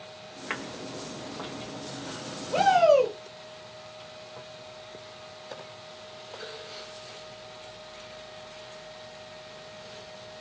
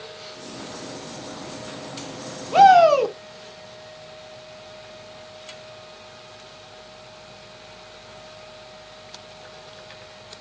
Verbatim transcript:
(no speech)